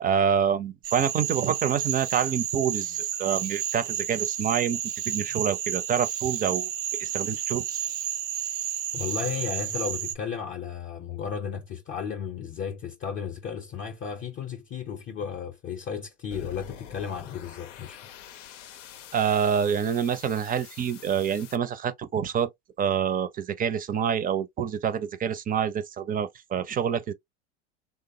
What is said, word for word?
آم، فانا كنت بفكر مثلا ان انا اتعلم تولز بتاعت الذكاء الاصطناعي ممكن تفيدني في الشغل او كده. تعرف تولز او استخدمت تولز؟ والله يعني انت لو بتتكلم على مجرد انك تتعلم ازاي تستخدم الذكاء الاصطناعي ففي تولز كتير وفي بقى في سايتس كتير، ولا انت بتتكلم عن ايه بالظبط؟ مش فاهم. آه يعني انا مثلا هل في آه يعني انت مثلا خدت كورسات آه في الذكاء الاصطناعي او التولز بتاعت الذكاء الاصطناعي ازاي تستخدمها في في شغلك؟